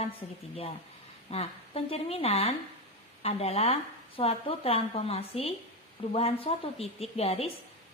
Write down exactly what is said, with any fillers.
segitiga. Nah, pencerminan adalah suatu transformasi perubahan suatu titik garis